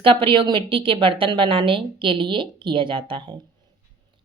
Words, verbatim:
इसका प्रयोग मिट्टी के बर्तन बनाने के लिए किया जाता है।